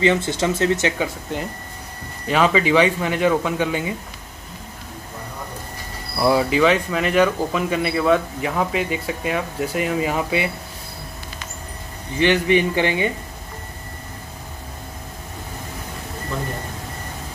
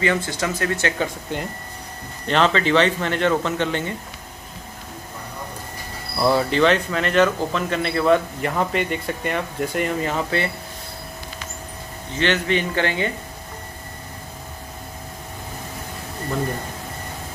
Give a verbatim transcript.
भी हम सिस्टम से भी चेक कर सकते हैं। यहाँ पे डिवाइस मैनेजर ओपन कर लेंगे और डिवाइस मैनेजर ओपन करने के बाद यहाँ पे देख सकते हैं आप, जैसे हम यहाँ पे यूएसबी इन करेंगे, बन गया।